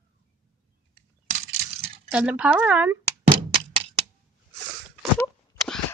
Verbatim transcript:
And the power on.